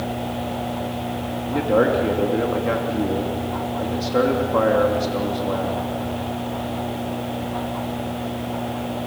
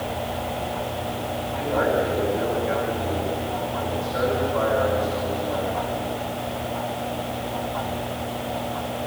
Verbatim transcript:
Get dark, I did it like after you and it started the fire on the stones.